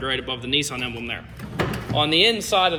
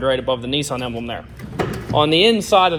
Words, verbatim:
right above the Nissan emblem there. On the inside of